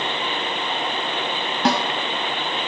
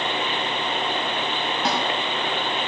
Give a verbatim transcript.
(no speech)